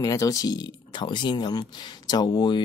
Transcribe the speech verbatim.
嘅咧，就好似頭先咁就會